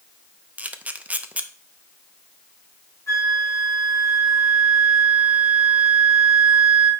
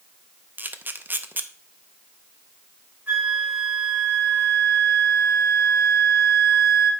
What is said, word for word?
(no speech)